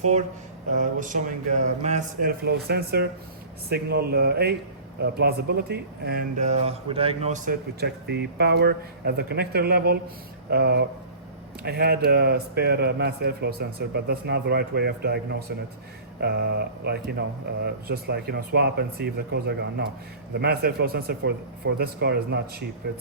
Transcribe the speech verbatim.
Ford uh, was showing uh, mass airflow sensor, signal uh, A, uh, plausibility, and uh, we diagnosed it. We checked the power at the connector level. Uh, I had a spare uh, mass airflow sensor, but that's not the right way of diagnosing it. Uh, like, you know, uh, just like, you know, swap and see if the codes are gone. No, the mass airflow sensor for for this car is not cheap. It's